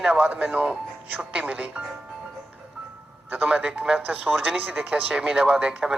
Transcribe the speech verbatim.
ਮਹੀਨੇ ਬਾਅਦ ਮੈਨੂੰ ਛੁੱਟੀ ਮਿਲੀ। ਜਦੋਂ ਮੈਂ ਦੇਖ ਮੈਂ ਉੱਥੇ ਸੂਰਜ ਨਹੀਂ ਸੀ ਦੇਖਿਆ, ਛੇ ਮਹੀਨੇ ਬਾਅਦ ਦੇਖਿਆ।